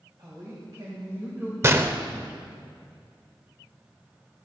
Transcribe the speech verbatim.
Holly, can you do